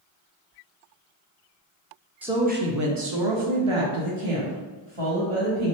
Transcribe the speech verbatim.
So she went sorrowfully back to the camp, followed by the pink